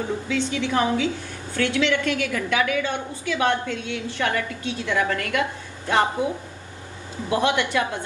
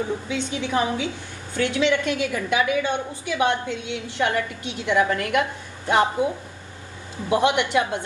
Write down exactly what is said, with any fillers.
Toothpaste की दिखाऊंगी। Fridge में रखेंगे घंटा डेढ़ और उसके बाद फिर ये इंशाल्लाह टिक्की की तरह बनेगा। तो आपको बहुत अच्छा